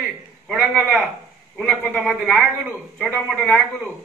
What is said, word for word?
కొడంగల్ ఉన్న కొంతమంది నాయకులు, చోటమోట నాయకులు